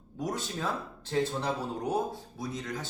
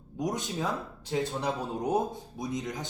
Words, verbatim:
모르시면 제 전화번호로 문의를 하시면